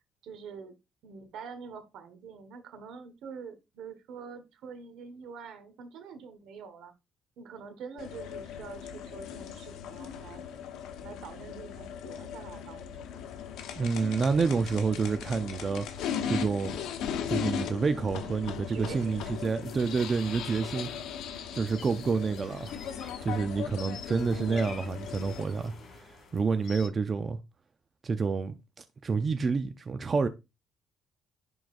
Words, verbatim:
就是你待的那个环境，它可能就是比如说出了一些意外，可能真的就没有了。你可能真的就是需要去做这件事情，然后来来保证自己能活下来吧。嗯，那那种时候就是看你的这种，就是你的胃口和你的这个性命之间，对对对，你的决心就是够不够那个了。就是你可能真的是那样的话，你才能活下来。如果你没有这种这种这种意志力，这种超人